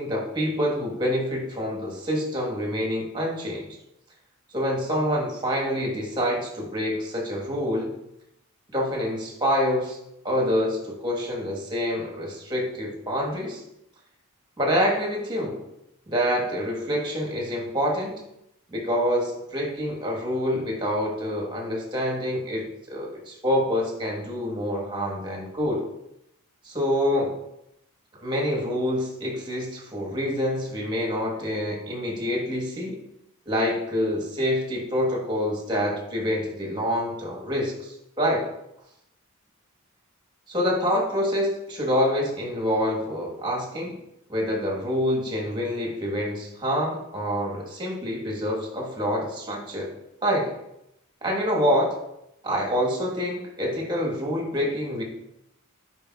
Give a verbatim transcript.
the people who benefit from the system remaining unchanged. So, when someone finally decides to break such a rule, it often inspires others to question the same restrictive boundaries. But I agree with you that reflection is important because breaking a rule without uh, understanding it, uh, its purpose can do more harm than good. So, many rules exist for reasons we may not uh, immediately see, like uh, safety protocols that prevent the long term risks, right? So, the thought process should always involve uh, asking whether the rule genuinely prevents harm or simply preserves a flawed structure, right? And you know what? I also think ethical rule breaking